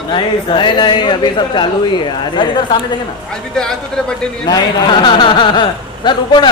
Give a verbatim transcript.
नहीं सर नहीं नहीं अभी सब चालू ही है। अरे इधर सामने देखे ना, आज भी आज तो तेरे बर्थडे नहीं है। नहीं नहीं सर रुको ना।